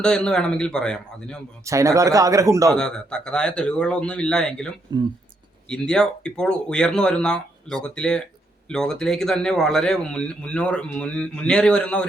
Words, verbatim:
എന്ന് വേണമെങ്കിൽ പറയാം. അതിന് ചൈനക്കാർക്ക് ആഗ്രഹം ഉണ്ടാവും. അതെ അതെ തക്കതായ തെളിവുകളൊന്നും ഇല്ല എങ്കിലും ഇന്ത്യ ഇപ്പോൾ ഉയർന്നു വരുന്ന ലോകത്തിലെ ലോകത്തിലേക്ക് തന്നെ വളരെ മുന്നേറി വരുന്ന